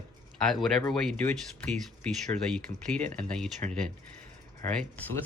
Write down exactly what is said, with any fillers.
I, whatever way you do it, just please be sure that you complete it and then you turn it in. All right, so let's